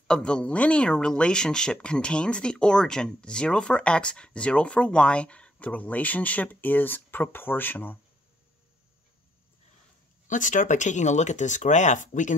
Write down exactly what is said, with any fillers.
of the linear relationship contains the origin, zero for x, zero for y, the relationship is proportional. Let's start by taking a look at this graph. We can